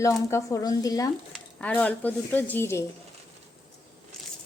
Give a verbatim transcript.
লঙ্কা ফোড়ন দিলাম আর অল্প দুটো জিরে।